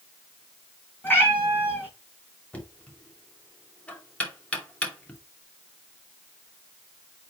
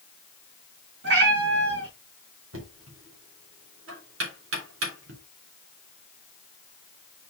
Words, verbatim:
(no speech)